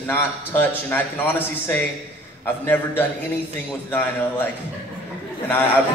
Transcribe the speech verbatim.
not touch, and I can honestly say I've never done anything with Dinah, like, and I, I've